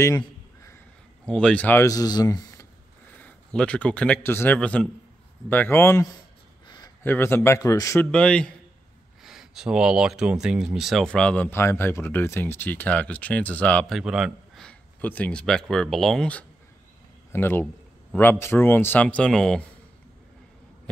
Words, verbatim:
In all these hoses and electrical connectors and everything back on, everything back where it should be. So I like doing things myself rather than paying people to do things to your car, because chances are people don't put things back where it belongs and it'll rub through on something or